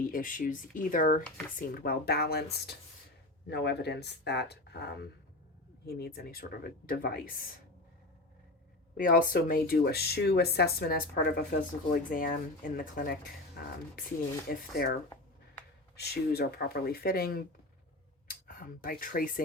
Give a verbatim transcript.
issues either. He seemed well balanced. No evidence that um, he needs any sort of a device. We also may do a shoe assessment as part of a physical exam in the clinic, um, seeing if their shoes are properly fitting um, by tracing